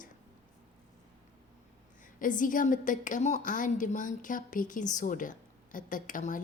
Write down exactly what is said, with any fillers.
እዚህ ጋር የምጠቀመው አንድ ማንኪያ ቤኪንግ ሶዳ እጠቀማለሁ።